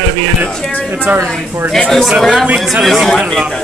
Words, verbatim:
Gotta be in it. It's already recorded. So we can cut it off.